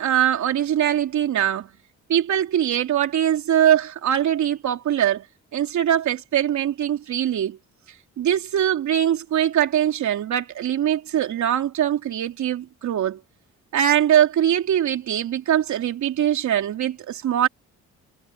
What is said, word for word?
uh, originality now. People create what is uh, already popular instead of experimenting freely. This uh, brings quick attention but limits long term creative growth. And uh, creativity becomes repetition with small